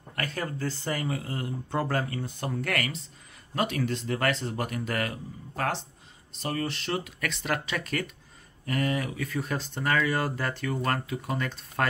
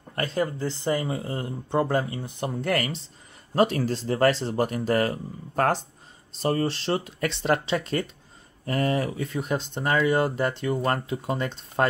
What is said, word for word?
I have the same uh, problem in some games, not in these devices but in the past, so you should extra check it uh, if you have scenario that you want to connect five